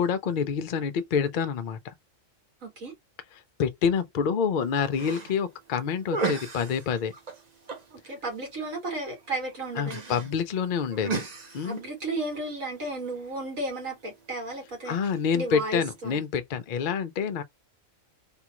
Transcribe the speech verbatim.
కూడా కొన్ని రీల్స్ అనేటివి పెడతాననమాట. ఓకే. పెట్టినప్పుడు నా రీల్‌కి ఒక కామెంట్ వచ్చేది పదే పదే. ఓకే. పబ్లిక్‌లోనా ప్రైవే ప్రైవేట్‌లో ఆ! ఉండేదా? పబ్లిక్‌లోనే ఉండేది. హ్మ్. పబ్లిక్‌లో ఏం రూల్ అంటే నువ్వు ఉండి ఏమన్నా పెట్టావా? లేకపోతే ఆ! నేను నీ పెట్టాను. వాయిస్‌తో? నేను పెట్టాను. ఎలా అంటే నాకు